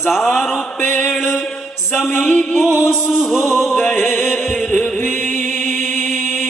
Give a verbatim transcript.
हजारों पेड़ जमीन बोस हो गए फिर भी